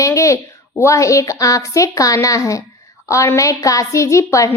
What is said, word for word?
वह एक आंख से काना है और मैं काशी जी पढ़ने